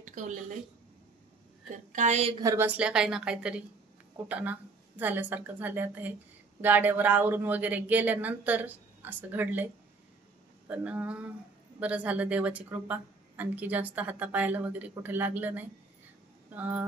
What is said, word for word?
चिटकवलेलं आहे. काय घर बसल्या काही ना काहीतरी कुटाणा झाल्यासारखं झालं. आता हे गाड्यावर आवरून वगैरे गेल्यानंतर असं घडलंय. पण बरं झालं, देवाची कृपा, आणखी जास्त हातापायाला वगैरे कुठे लागलं नाही.